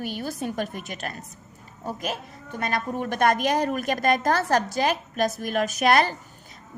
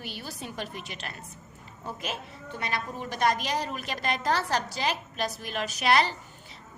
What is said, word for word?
we use simple future tense. Okay okay? तो मैंने आपको रूल बता दिया है. रूल क्या बताया था? सब्जेक्ट प्लस विल और शैल